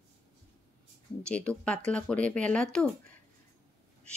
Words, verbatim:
যেহেতু পাতলা করে বেলা তো